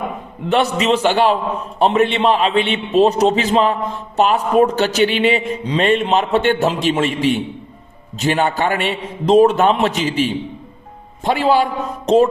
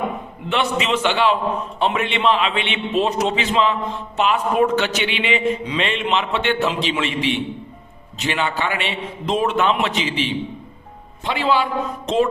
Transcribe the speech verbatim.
દસ દિવસ અગાઉ અમરેલીમાં આવેલી પોસ્ટ ઓફિસમાં પાસપોર્ટ કચેરીને મેઇલ મારફતે ધમકી મળી હતી, જેના કારણે દોડધામ મચી હતી. ફરીવાર કોર્ટ